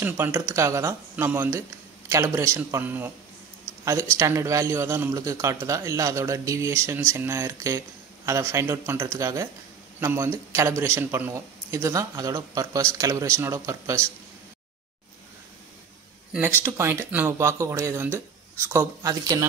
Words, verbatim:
பண்ணுறதுக்காக தான் நம்ம வந்து கேலிப்ரேஷன் பண்ணுவோம். அது ஸ்டாண்டர்ட் வேல்யூவாக தான் நம்மளுக்கு காட்டுதா இல்லை அதோட டீவியேஷன்ஸ் என்ன இருக்குது அதை ஃபைண்ட் அவுட் பண்ணுறதுக்காக நம்ம வந்து கேலிப்ரேஷன் பண்ணுவோம். இதுதான் அதோட பர்பஸ், கேலிப்ரேஷனோட பர்பஸ். நெக்ஸ்ட் பாயிண்ட் நம்ம பார்க்கக்கூடியது வந்து ஸ்கோப். அதுக்கு என்ன